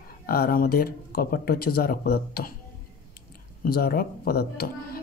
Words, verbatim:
আর আমাদের কপারটা হচ্ছে জারক পদার্থ জারক পদার্থ